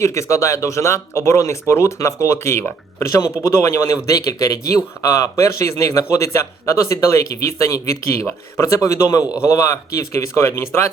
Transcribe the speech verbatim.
Скільки складає довжина оборонних споруд навколо Києва. Причому побудовані вони в декілька рядів, а перший з них знаходиться на досить далекій відстані від Києва. Про це повідомив голова Київської військової адміністрації